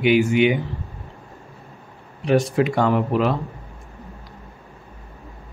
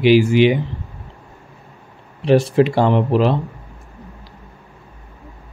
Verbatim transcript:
Easy है, rest fit काम है पूरा।